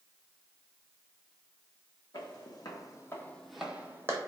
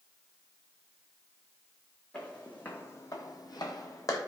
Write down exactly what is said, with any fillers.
(no speech)